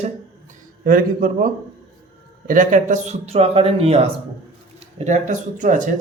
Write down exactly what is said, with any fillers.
এবারে কি করব, এটাকে একটা সূত্র আকারে নিয়ে আসব। এটা একটা সূত্র আছে